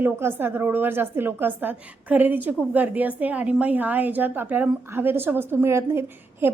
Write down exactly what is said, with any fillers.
लोक असतात, रोडवर जास्ती लोक असतात, खरेदीची खूप गर्दी असते आणि मग ह्या ह्याच्यात आपल्याला हवे तशा वस्तू मिळत नाहीत. हे